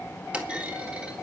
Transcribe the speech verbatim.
(no speech)